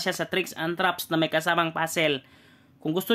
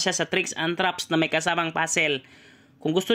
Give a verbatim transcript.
siya sa tricks and traps na may kasamang puzzle. Kung gusto